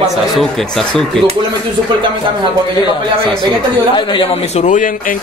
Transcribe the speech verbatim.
Sasuke, Sasuke. Y Goku le metió un super Kame Kameha porque llega a pelear. Ay, nos llama Mizuru en